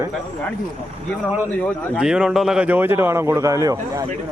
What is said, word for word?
ജീവനുണ്ടോ എന്നൊക്കെ ചോദിച്ചിട്ട് വേണം കൊടുക്കാൻ, അല്ലയോ?